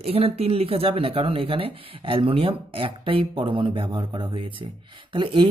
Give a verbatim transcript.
এখানে তিন লেখা যাবে না, কারণ এখানে অ্যালুমিনিয়াম একটাই পরমাণু ব্যবহার করা হয়েছে। তাহলে এই